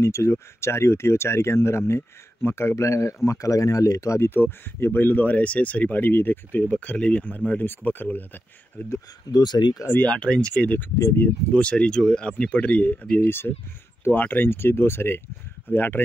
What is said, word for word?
नीचे जो चारी होती है वो चारी के अंदर हमने मक्का का मक्का लगाने वाले हैं। तो अभी तो ये बैलों द्वारा ऐसे सरी पाड़ी भी देख सकते हो, बखरले भी हमारे मराठी में इसको बखर बोला जाता है। अभी दो, दो सरी अभी आठ इंच के देख सकते हो, अभी दो सरी जो अपनी पड़ रही है अभी इससे तो आठ इंच के दो सरे अभी आठ